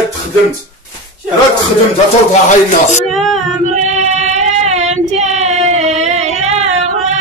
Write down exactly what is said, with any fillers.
خدمت راك خدمت هتوضع هاي الناس.